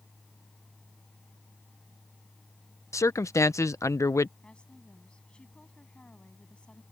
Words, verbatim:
Circumstances under which